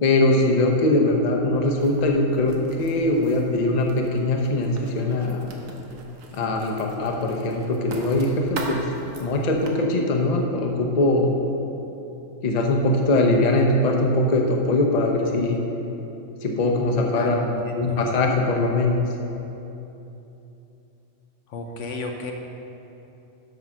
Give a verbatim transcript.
Pero si veo que de verdad no resulta, yo creo que voy a pedir una pequeña financiación a, a mi papá, por ejemplo, que le digo, oye jefe, pues móchate un cachito, ¿no? Ocupo quizás un poquito de aliviar en tu parte, un poco de tu apoyo para ver si, si puedo como zafar Claro, en un pasaje por lo menos. okey, okey.